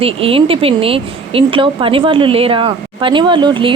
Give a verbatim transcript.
ఏంటి పిన్ని, ఇంట్లో పని వాళ్ళు లేరా? పని వాళ్ళు లీవ్